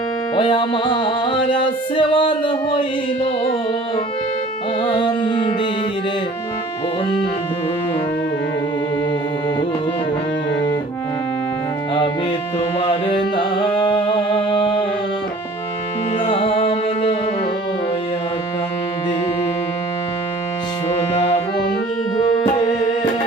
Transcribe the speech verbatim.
ওই আমার সেবান হইল আন্দিরে বন্ধু আমি তোমার না নাম লয়া কান্দি সোনা বন্ধু।